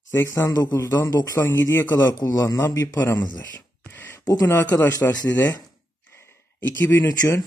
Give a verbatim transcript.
seksen dokuzdan doksan yediye kadar kullanılan bir paramızdır. Bugün arkadaşlar size iki bin üçün